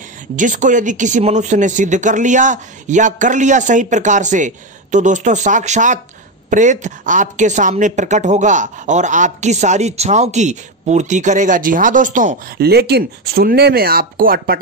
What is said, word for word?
जिसको यदि किसी मनुष्य ने सिद्ध कर लिया या कर लिया सही प्रकार से, तो दोस्तों साक्षात प्रेत आपके सामने प्रकट होगा और आपकी सारी इच्छाओं की पूर्ति करेगा। जी हाँ दोस्तों, लेकिन सुनने में आपको अटपटा